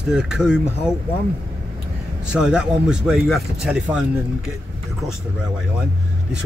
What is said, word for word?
The Combe Halt one. So that one was where you have to telephone and get across the railway line. This